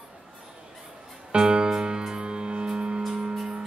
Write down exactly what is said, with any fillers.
(no speech)